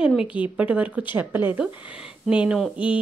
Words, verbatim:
నేను మీకు ఇప్పటి వరకు చెప్పలేదు. నేను ఈ